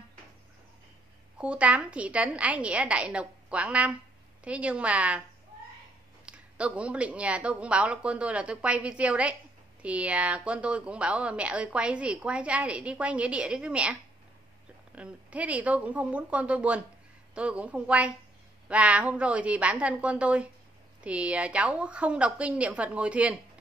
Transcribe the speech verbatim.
khu tám, thị trấn Ái Nghĩa, Đại Lộc, Quảng Nam. Thế nhưng mà tôi cũng định tôi cũng bảo là con tôi là tôi quay video đấy, thì à, con tôi cũng bảo mẹ ơi quay gì quay chứ ai để đi quay nghĩa địa đấy cái mẹ. Thế thì tôi cũng không muốn con tôi buồn, tôi cũng không quay. Và hôm rồi thì bản thân con tôi thì cháu không đọc kinh niệm Phật ngồi thuyền,